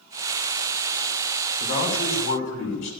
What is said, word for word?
The Nazis were produced